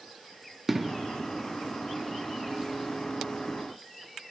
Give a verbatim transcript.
(no speech)